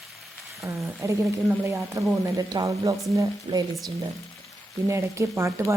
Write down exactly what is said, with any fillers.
ഇടയ്ക്കിടയ്ക്ക് നമ്മൾ യാത്ര പോകുന്നതിൻ്റെ ട്രാവൽ ബ്ലോഗ്സിൻ്റെ പ്ലേലിസ്റ്റ് ഉണ്ട്. പിന്നെ ഇടയ്ക്ക് പാട്ട് പാ